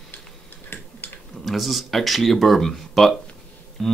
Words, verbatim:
This is actually a bourbon, but